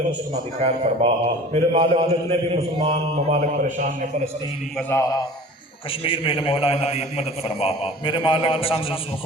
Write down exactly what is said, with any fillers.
मुसलमान की खैर फरमा। मेरे मालिक जितने भी मुसलमान ममालिक परेशान ने, फ़लस्तीन, गज़ा, कश्मीर में मौला नबी मदद फरमा। मेरे मालिक